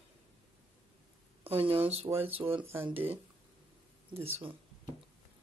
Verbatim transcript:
onions, white one, and then this one.